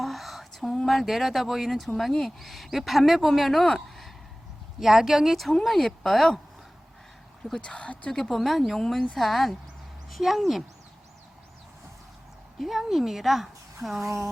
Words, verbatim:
아, 정말 내려다 보이는 조망이 밤에 보면은 야경이 정말 예뻐요. 그리고 저쪽에 보면 용문산 휴양림 휴양림이라 어